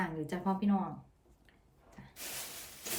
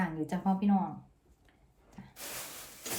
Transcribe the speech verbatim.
หรือจ้าพ่อพี่น้อง